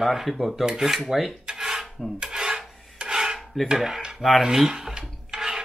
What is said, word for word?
A lot of people throw this away. Hmm. Look at that. A lot of meat.